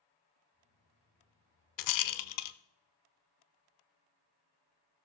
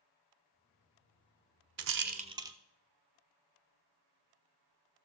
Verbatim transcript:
(no speech)